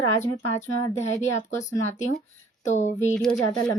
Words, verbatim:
आज मैं पाँचवा अध्याय भी आपको सुनाती हूँ, तो वीडियो ज़्यादा लंबा